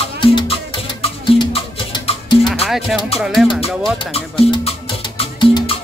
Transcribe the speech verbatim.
Ajá, este es un problema, lo botan, es verdad.